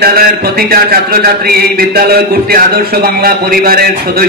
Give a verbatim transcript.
বিদ্যালয়ের প্রতিটা ছাত্রছাত্রী এই বিদ্যালয় কর্তৃক আদর্শ বাংলা পরিবারের সদস্য।